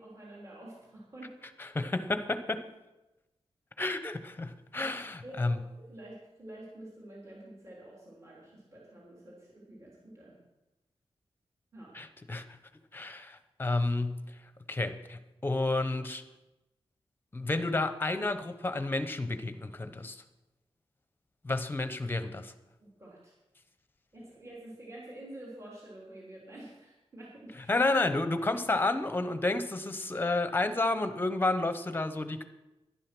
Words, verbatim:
Aufeinander aufbauen. ähm, vielleicht, vielleicht müsste mein Glamping-Zelt auch so ein magisches Bett haben. Das hört sich irgendwie ganz gut an. Ja. ähm, okay. Und wenn du da einer Gruppe an Menschen begegnen könntest, was für Menschen wären das? Oh Gott. Jetzt, jetzt ist die ganze Inselvorstellung ruiniert. Nein. Nein, nein, nein. nein. Du, du kommst da an und, und denkst, das ist äh, einsam und irgendwann läufst du da so die